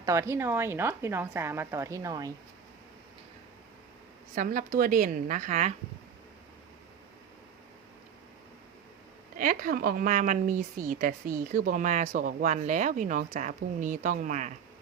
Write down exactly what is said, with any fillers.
ต่อที่นอยเนาะพี่น้องจ๋ามาต่อที่นอยสำหรับตัวเด่นนะคะแอดทำออกมามันมีสี่แต่สี่คือบอมาสองวันแล้วพี่น้องจ๋าพรุ่งนี้ต้องมา